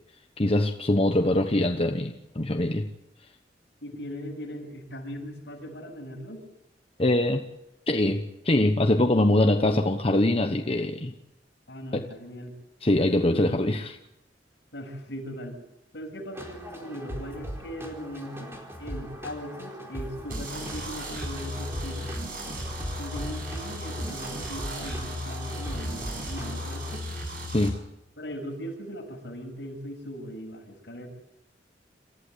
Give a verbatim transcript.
Quizás sumo otro perro gigante a mi, a mi familia. ¿Y tiene, tiene, está bien de espacio para tenerlos? Eh, sí, sí, hace poco me mudé a una casa con jardín, así que Ah, no, está eh, genial. sí, hay que aprovechar el jardín. Claro, sí, total. Pero es que pasa mucho con los pollos que de pronto eh, a veces es súper difícil tenerlos porque no tienen espacio y de pronto no hay espacio como en, en el espacio. Sí. Pero hay otros días que se la pasa bien intenso y sube y baja escaleras.